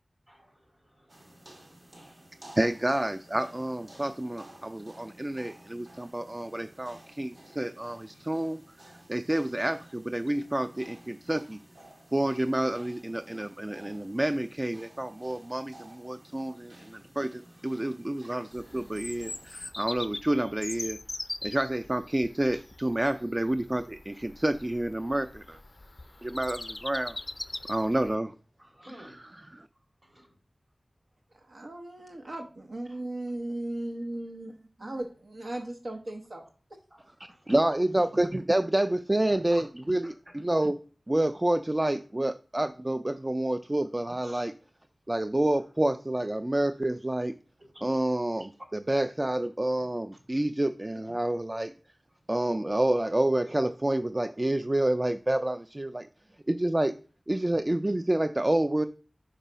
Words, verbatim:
Hey guys, I um saw some. uh, I was on the internet and it was talking about um where they found King Tut um his tomb. They said it was in Africa, but they really found it in Kentucky, four hundred miles underneath in the in a in a, in a mammoth cave. They found more mummies and more tombs. And, and the first it was it was it was a lot of stuff too, but yeah, I don't know if it was true or not, but they, yeah, they tried to say they found King Tut tomb in Africa, but they really found it in Kentucky here in America, one hundred miles under the ground. I don't know though. Um, I, mm, I would. I just don't think so. No, it's not because you that they were saying that really, you know, well according to like well I can go I can go more into it, but I like like lower parts of like America is like um the backside of um Egypt and how like um oh like over in California was like Israel and like Babylon and shit like it's just like it's just like it really said like the old world